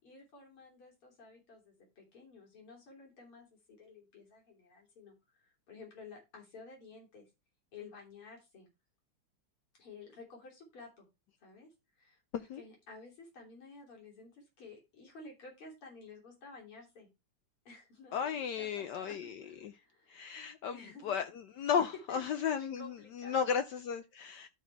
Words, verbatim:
ir formando estos hábitos desde pequeños, y no solo en temas así de limpieza general, sino, por ejemplo, el aseo de dientes, el bañarse, el recoger su plato, ¿sabes? Porque uh-huh. a veces también hay adolescentes que, híjole, creo que hasta ni les gusta bañarse. No ay, ay. Um, pues, no, o sea, no, gracias a